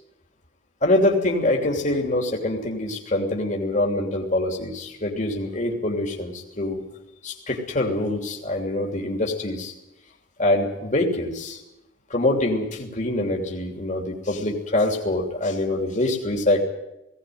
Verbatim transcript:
Another thing I can say, you know, second thing is strengthening environmental policies, reducing air pollutions through stricter rules and you know the industries and vehicles, promoting green energy, you know, the public transport and you know the waste recycling.